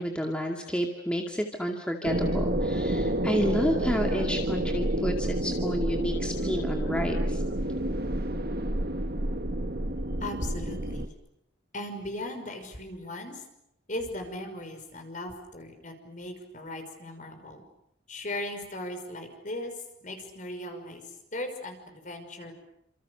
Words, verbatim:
with the landscape makes it unforgettable. I love how each country puts its own unique spin on rides. Absolutely. And beyond the extreme ones is the memories and laughter that make the rides memorable. Sharing stories like this makes me realize there's an adventure